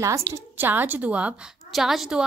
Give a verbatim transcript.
last charge दो आप charge दो